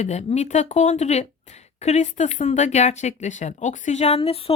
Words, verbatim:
Mitokondri kristasında gerçekleşen oksijenli